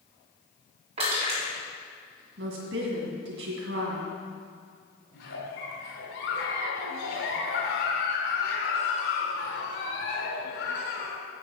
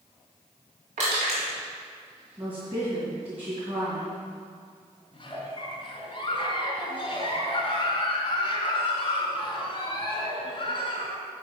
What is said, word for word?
Most bitterly did she cry.